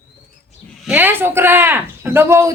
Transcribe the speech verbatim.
એ છોકરા ડબ્બો